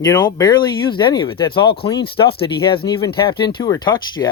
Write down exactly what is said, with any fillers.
You know, barely used any of it. That's all clean stuff that he hasn't even tapped into or touched yet.